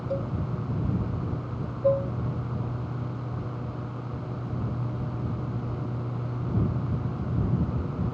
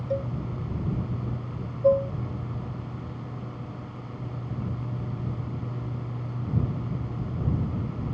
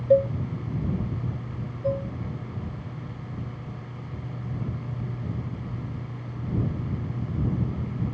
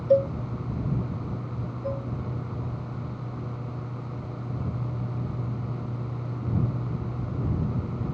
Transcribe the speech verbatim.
(no speech)